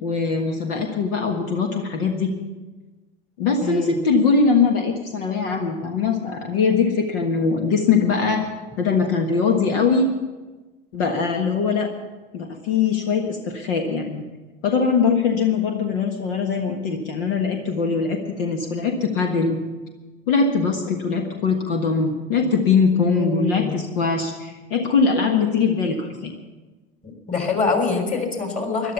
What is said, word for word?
ومسابقات وبقى وبطولات والحاجات دي. بس أنا إمم. سِبت الفولي لمّا بقيت في ثانوية عامة فاهمة؟ فهي دي الفكرة إنه جسمِك بقى بدل ما كان رياضي أوي، بقى اللي هو لأ، بقى في شوية استرخاء يعني. فطبعًا باروح الgym برضه من وأنا صغيرة زي ما قُلت لِك، يعني أنا لعبت فولي ولعبت تنس ولعبت بادل ولعبت باسكت ولعبت كرة قدم، لعبت بينج بونج ولعبت إمم. squash، لعبت كل الألعاب اللي تيجي في بالِك حرفيًا. ده حلو أوي، يعني أنتِ لعبتِ ما شاء الله حاجات